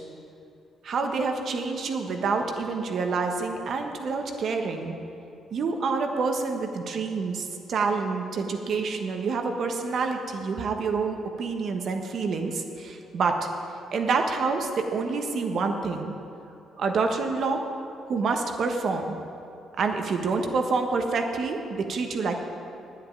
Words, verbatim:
how they have changed you without even realizing and without caring. You are a person with dreams, talent, educational, you have a personality, you have your own opinions and feelings, but in that house they only see one thing, a daughter-in-law who must perform, and if you don't perform perfectly, they treat you like